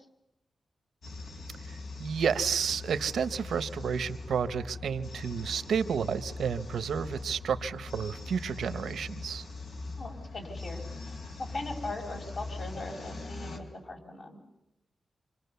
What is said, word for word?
Yes, extensive restoration projects aim to stabilize and preserve its structure for future generations. Oh, it's good to hear. What kind of art or sculptures are associated with the Parthenon?